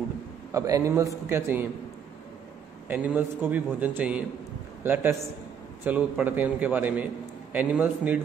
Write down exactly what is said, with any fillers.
अब एनिमल्स को क्या चाहिए, एनिमल्स को भी भोजन चाहिए। लेट अस चलो पढ़ते हैं उनके बारे में। Animals need